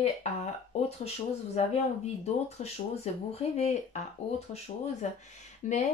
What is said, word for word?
à autre chose, vous avez envie d'autre chose, vous rêvez à autre chose, mais